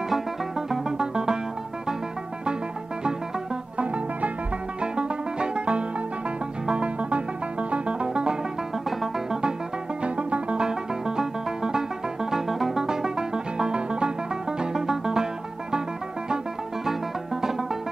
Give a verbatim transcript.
(no speech)